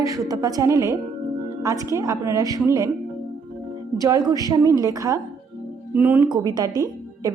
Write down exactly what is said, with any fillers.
সুতপা চ্যানেলে আজকে আপনারা শুনলেন জয় গোস্বামীর লেখা নুন কবিতাটি।